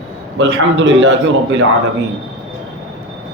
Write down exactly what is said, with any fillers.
والحمد لله رب العالمين.